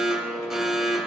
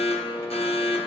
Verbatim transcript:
(no speech)